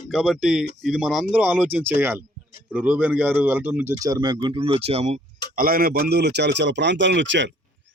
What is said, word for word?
కాబట్టి ఇది మనం అందరం ఆలోచన చేయాలి. ఇప్పుడు రూబేన్ గారు వెలటూరు నుంచి వచ్చారు, మేము గుంటూరు నుంచి వచ్చాము, అలాగే బంధువులు చాలా చాలా ప్రాంతాల నుంచి వచ్చారు.